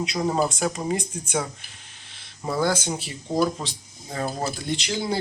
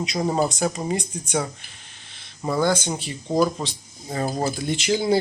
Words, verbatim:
Нічого нема, все поміститься. Малесенький корпус. От, лічильник.